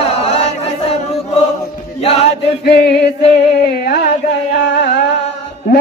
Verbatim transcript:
सबको याद फिर से आ गया।